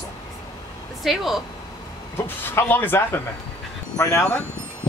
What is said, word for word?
This table. How long has that been there? Right now then?